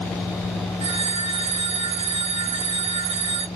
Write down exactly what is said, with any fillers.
(no speech)